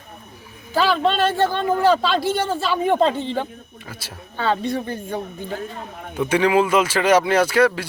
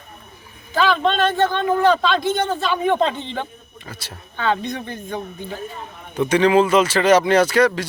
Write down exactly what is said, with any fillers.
তারপরে যখন ওরা পার্টি যাচ্ছে আমিও পার্টি দিলাম। আচ্ছা, হ্যাঁ, বিজেপি যোগ দিলাম। তো তৃণমূল দল ছেড়ে আপনি আজকে